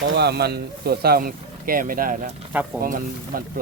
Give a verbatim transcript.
เพราะว่ามันตรวจเศร้ามันแก้ไม่ได้แล้วครับผมเพราะมันมัน